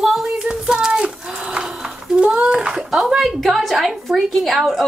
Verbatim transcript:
Polly's inside. Look. Oh my gosh, I'm freaking out.